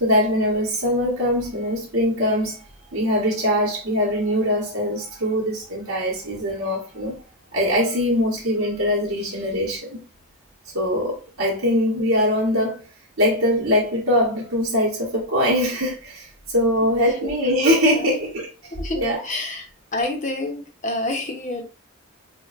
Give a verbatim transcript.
so that whenever summer comes, whenever spring comes, we have recharged, we have renewed ourselves through this entire season of, you know, I, I see mostly winter as regeneration. So I think we are on the, like the like we talked, the two sides of a coin. So help me. Yeah. I think I